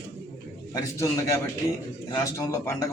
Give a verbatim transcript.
పరిస్థితి ఉంది కాబట్టి రాష్ట్రంలో పండగ